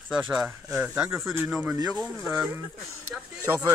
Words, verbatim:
Sascha, äh, danke für die Nominierung. Ähm, ich hoffe,